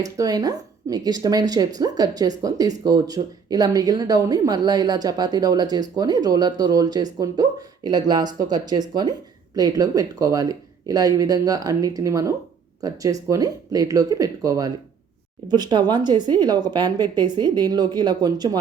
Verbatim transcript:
నైఫ్తో అయినా మీకు ఇష్టమైన షేప్స్లో కట్ చేసుకొని తీసుకోవచ్చు. ఇలా మిగిలిన డౌని మళ్ళీ ఇలా చపాతీ డౌలా చేసుకొని రోలర్తో రోల్ చేసుకుంటూ ఇలా గ్లాస్తో కట్ చేసుకొని ప్లేట్లోకి పెట్టుకోవాలి. ఇలా ఈ విధంగా అన్నిటిని మనం కట్ చేసుకొని ప్లేట్లోకి పెట్టుకోవాలి. ఇప్పుడు స్టవ్ ఆన్ చేసి ఇలా ఒక ప్యాన్ పెట్టేసి దీనిలోకి ఇలా కొంచెం